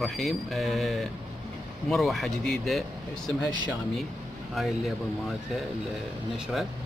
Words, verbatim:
الرحيم. آه مروحة جديدة اسمها الشامي، هاي الليبل مالتها النشرة.